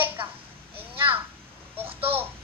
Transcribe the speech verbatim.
Teka, Enya, Okto,